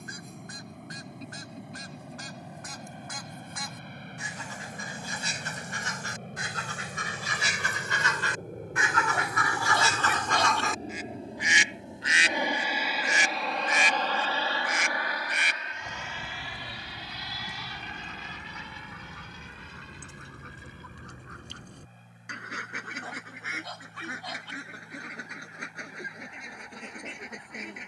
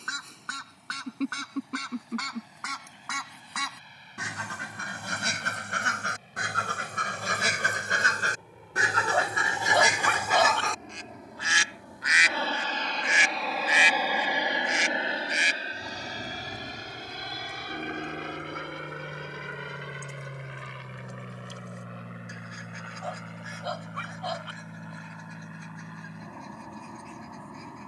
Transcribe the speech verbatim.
(no speech)